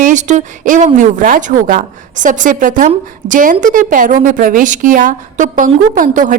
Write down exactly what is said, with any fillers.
श्रेष्ठ एवं युवराज होगा। सबसे प्रथम जयंत ने पैरों में प्रवेश किया तो पंगु पंतो